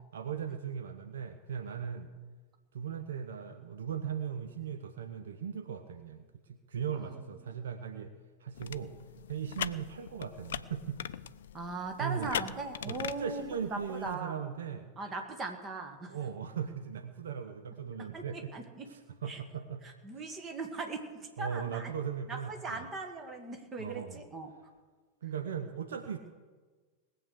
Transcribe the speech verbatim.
아버지한테 들은 게 맞는데 그냥 나는 두 분한테다 누구한테 한 명은 십 년이 더 살면 되게 힘들 것 같아. 그냥 솔직히 균형을 맞춰서 사실상 하게 하시고 이 십 년을 살 것 같아요. 아 다른 사람한테? 오 나쁘다. 사람한테 아 나쁘지 않다. 어 나쁘다라고 깜짝 놀랐는데. 아니 아니 무의식에 있는 말이 튀어나왔나? 어, 나쁘지 않다 하려고 했는데 왜 그랬지? 어. 어. 그러니까 그냥 어차피